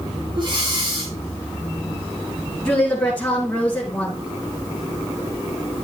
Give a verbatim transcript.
Julie Le Breton rose at one.